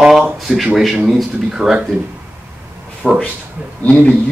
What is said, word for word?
a situation needs to be corrected first. You need to